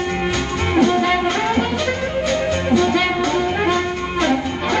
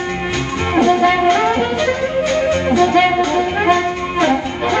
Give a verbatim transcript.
(no speech)